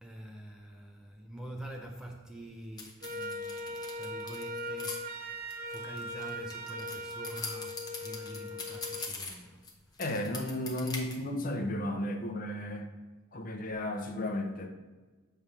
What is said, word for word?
eh, in modo tale da farti, tra virgolette, focalizzare su quella persona prima di buttarti dentro. Eh, non, non, non sarebbe male come, come idea sicuramente.